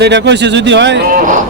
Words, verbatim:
এটা কইছে যদি হয়